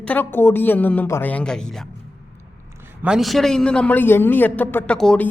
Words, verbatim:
എത്ര കോടി എന്നൊന്നും പറയാൻ കഴിയില്ല. മനുഷ്യരെ ഇന്ന് നമ്മൾ എണ്ണി എത്തപ്പെട്ട കോടി